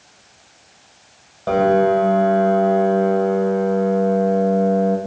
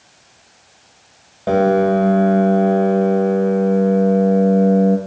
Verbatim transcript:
(no speech)